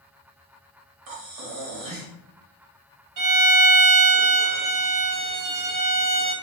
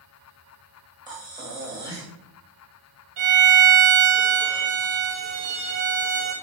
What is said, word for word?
(no speech)